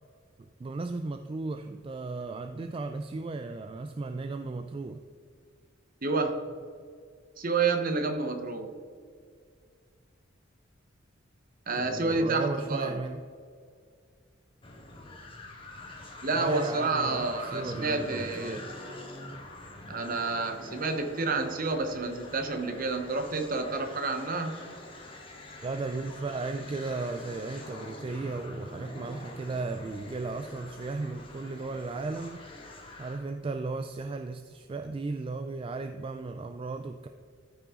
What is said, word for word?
بمناسبة مطروح، انت عديت على سيوة؟ يعني انا اسمع ان هي جنب مطروح. سيوة. سيوة يا ابني اللي جنب مطروح. آه يعني سيوة دي قريبة تحت شوية خالص. منها. لا هو ايوه ايوه، الصراحة سيوة دي سمعت مطروح. أنا سمعت كتير عن سيوة بس ما نزلتهاش قبل كده. أنت رحت أنت ولا تعرف حاجة عنها؟ لا ده بيقولوا فيها عين كده زي عين كبريتية وحاجات مالحة كده، بيجي لها أصلا سياح من كل دول العالم. عارف انت اللي هو السياحة الاستشفاء دي، اللي هو بيعالج بقى من الأمراض والكلام